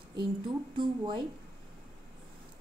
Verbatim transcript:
into two y